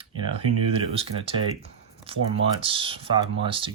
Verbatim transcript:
you know, who knew that it was going to take four months, five months to